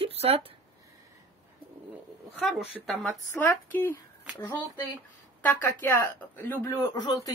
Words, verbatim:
Типсад. Хороший томат, сладкий, желтый. Так как я люблю желтый